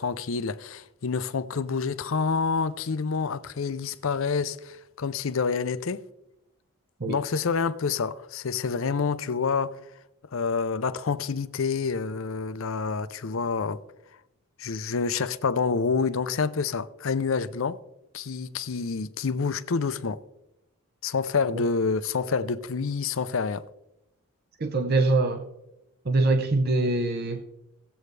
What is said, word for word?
tranquille. Ils ne font que bouger tranquillement. Après, ils disparaissent comme si de rien n'était. Donc, Oui. ce serait un peu ça. C'est, c'est vraiment, tu vois, euh, la tranquillité, euh, la, tu vois, je, je ne cherche pas d'embrouille. Donc, c'est un peu ça. Un nuage blanc qui, qui, qui bouge tout doucement, sans faire de, sans faire de pluie, sans faire rien. Est-ce que tu as déjà, t'as déjà écrit des,